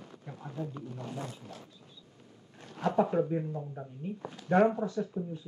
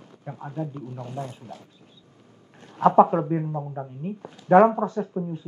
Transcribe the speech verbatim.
yang ada di undang-undang yang sudah eksis. Apa kelebihan undang-undang ini? Dalam proses penyusunan